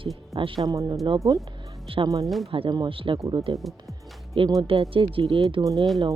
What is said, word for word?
দিচ্ছি, আর সামান্য লবণ, সামান্য ভাজা মশলা গুঁড়ো দেব। এর মধ্যে আছে জিরে, ধনে, লঙ্কা